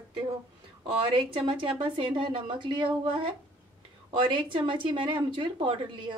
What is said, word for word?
सकते हो। और एक चम्मच यहाँ पर सेंधा नमक लिया हुआ है और एक चम्मच ही मैंने अमचूर पाउडर लिया